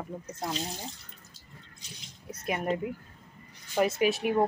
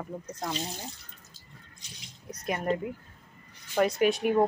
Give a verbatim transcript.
आप लोग के सामने है इसके अंदर भी, और स्पेशली वो